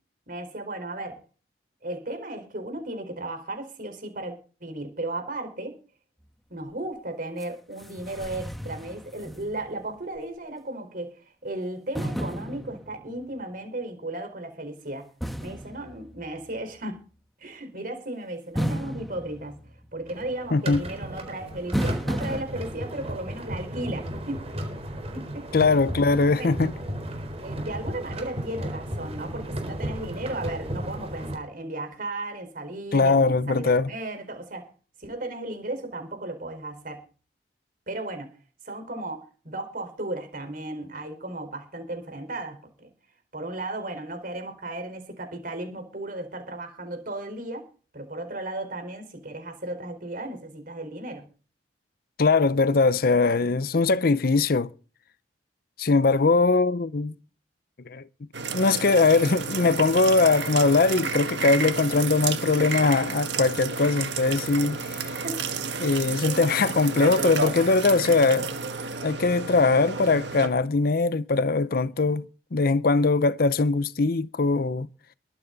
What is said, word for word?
Me decía, bueno, a ver, el tema es que uno tiene que trabajar sí o sí para vivir, pero aparte nos gusta tener un dinero extra. Me dice- el- la, la postura de ella era como que el tema económico está íntimamente vinculado con la felicidad. Me dice, no, me decía ella, mira, sí, me dice, no seamos hipócritas, porque no digamos que el dinero no trae felicidad, no trae la felicidad, pero por lo menos la alquila. Claro, claro. Bueno, eh, de alguna manera tiene razón, ¿no? Porque si no tenés dinero, a ver, no podemos pensar en viajar, en salir, en, Claro, en es salir a verdad. comer, to- o sea, si no tenés el ingreso tampoco lo podés hacer. Pero bueno, son como dos posturas también, ahí como bastante enfrentadas, porque por un lado, bueno, no queremos caer en ese capitalismo puro de estar trabajando todo el día, pero por otro lado también, si querés hacer otras actividades, necesitas el dinero. Claro, es verdad. O sea, es un sacrificio. Sin embargo, no es que, a ver, me pongo a como a hablar y creo que cada vez le encontrando más problemas a, a cualquier cosa. Entonces sí, eh, es un tema complejo, pero porque es verdad, o sea, hay que trabajar para ganar dinero y para de pronto de vez en cuando ga- darse un gustico